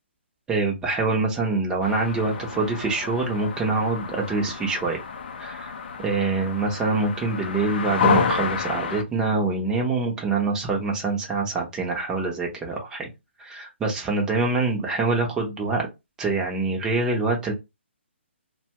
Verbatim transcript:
آآ باحاول مثلًا لو أنا عندي وقت فاضي في الشغل ممكن أقعد أدرس فيه شوية. آآ مثلًا ممكن بالليل بعد ما نخلّص قعدتنا ويناموا، ممكن أنا أسهر مثلًا ساعة، ساعتين أحاول أذاكر أو حاجة. بس فأنا دايمًا باحاول آخُد وقت يعني غير الوقت